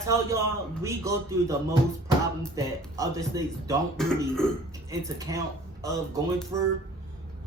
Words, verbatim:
tell y'all, we go through the most problems that other states don't really into account of going through.